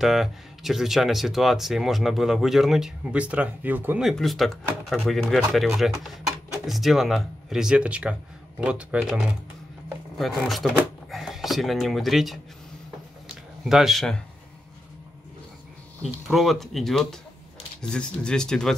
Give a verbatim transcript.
какой-то чрезвычайной ситуации можно было выдернуть быстро вилку. Ну и плюс так, как бы в инверторе уже сделана резеточка. Вот поэтому, поэтому чтобы сильно не мудрить. Дальше. И провод идет с двухсот двадцати